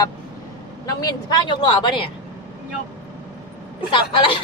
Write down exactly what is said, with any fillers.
น้องมินพายกหล่อป่ะเนี่ยยกสับอะไร